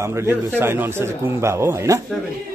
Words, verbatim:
हाम्रो लिङ्गुइस्ट साइन अनुसार चाहिँ कुङबा हो हैन